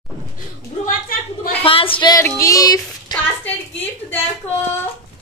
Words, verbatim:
first aid gift first aid gift দেখো